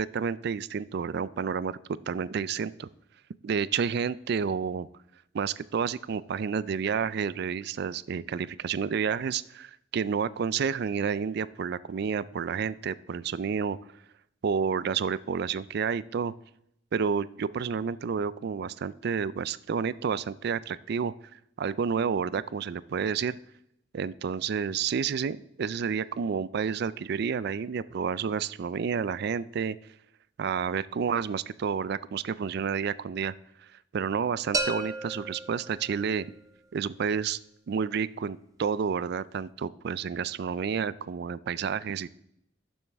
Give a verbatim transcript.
completamente distinto, ¿verdad? Un panorama totalmente distinto. De hecho, hay gente o más que todo así como páginas de viajes, revistas, eh, calificaciones de viajes que no aconsejan ir a India por la comida, por la gente, por el sonido, por la sobrepoblación que hay y todo. Pero yo personalmente lo veo como bastante, bastante bonito, bastante atractivo, algo nuevo, ¿verdad? Como se le puede decir. Entonces, sí, sí, sí, ese sería como un país al que yo iría, la India, a probar su gastronomía, la gente, a ver cómo es más que todo, ¿verdad? Cómo es que funciona día con día. Pero no, bastante bonita su respuesta. Chile es un país muy rico en todo, ¿verdad? Tanto pues en gastronomía como en paisajes y